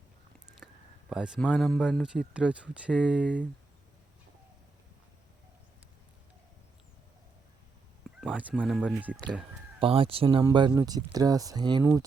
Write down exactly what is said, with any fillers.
પાંચમા નંબરનું ચિત્ર શું છે? પાંચમા નંબરનું ચિત્ર પાંચ નંબરનું ચિત્ર શેનું